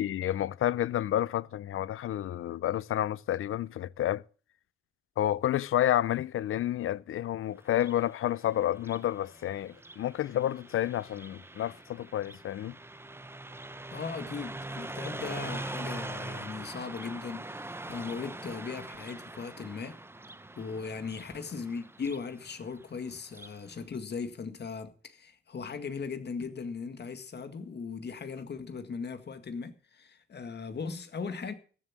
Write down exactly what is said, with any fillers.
مكتئب جدا بقاله فترة، يعني هو دخل بقاله سنة ونص تقريبا في الاكتئاب. هو كل شوية عمال يكلمني قد ايه هو مكتئب، وانا بحاول اساعده على قد ما اقدر، بس يعني ممكن انت برضه تساعدني عشان نعرف نساعده كويس، فاهمني؟ اه اكيد الاكتئاب ده حاجة يعني صعبة جدا. انا مريت بيها في حياتي في وقت ما، ويعني حاسس بيه وعارف الشعور كويس آه، شكله ازاي. فانت هو حاجة جميلة جدا جدا ان انت عايز تساعده، ودي حاجة انا كنت بتمناها في وقت ما. آه، بص اول حاجة